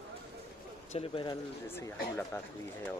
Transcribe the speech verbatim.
चलिए बहरहाल जैसे यहाँ मुलाकात हुई है और